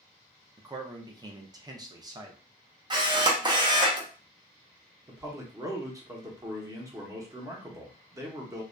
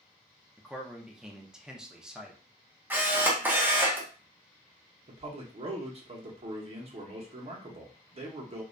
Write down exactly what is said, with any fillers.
The courtroom became intensely silent. The public roads of the Peruvians were most remarkable. They were built